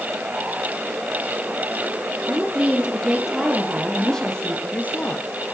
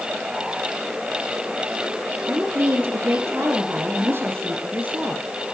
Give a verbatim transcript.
When you've been to the great tower hall, you shall see every floor.